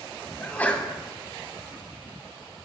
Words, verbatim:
(no speech)